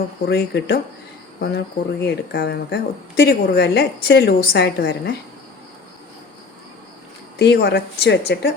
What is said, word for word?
കുറുകി കിട്ടും. അപ്പോൾ ഒന്ന് കുറുകി എടുക്കാം നമുക്ക്. ഒത്തിരി കുറുകല്ല, ഇച്ചിരി ലൂസായിട്ട് വരണേ. തീ കുറച്ച് വെച്ചിട്ട്